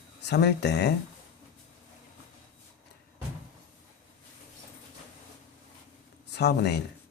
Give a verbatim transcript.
삼일대 사분의 일